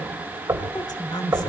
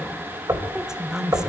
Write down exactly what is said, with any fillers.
That's nice.